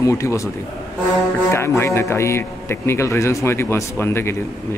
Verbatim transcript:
मोठी बस होती, पण काय माहीत नाही, काही टेक्निकल रिझन्समुळे ती बस बंद केली. म्हणजे